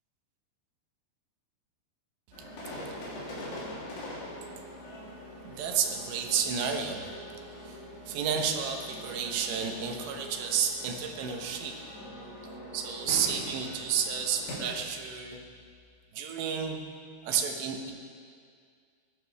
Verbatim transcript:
That's a great scenario. Financial preparation encourages entrepreneurship. So saving reduces pressure during uncertain